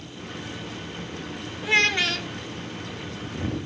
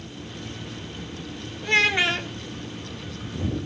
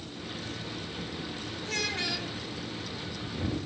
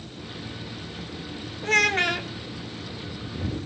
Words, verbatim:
Mama.